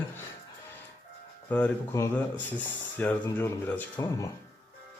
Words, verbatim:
Bari bu konuda siz yardımcı olun birazcık, tamam mı?